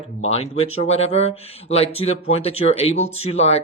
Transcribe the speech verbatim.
mind witch or whatever, like to the point that you're able to like